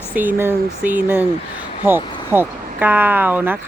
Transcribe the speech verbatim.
สี่หนึ่ง สี่หนึ่ง หก หก เก้านะคะ